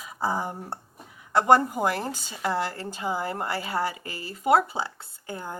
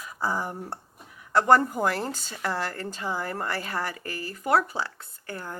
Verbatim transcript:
Um, at one point uh, in time, I had a fourplex, and